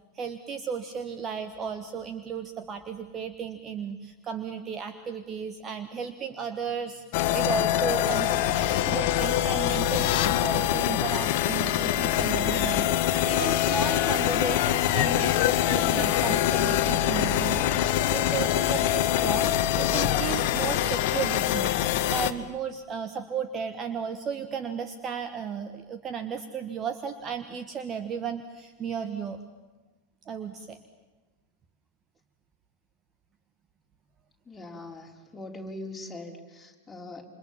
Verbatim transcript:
Healthy social life also includes the participating in community activities, and helping others is also one of the good things, and maintaining also interacting with the people around you. Even small conversations can create the connection between you. So when there is such a bond, you can feel more secure within it and more uh, supported, and also you can understand uh, you can understood yourself and each and everyone near you, I would say. Yeah, whatever you said. Uh,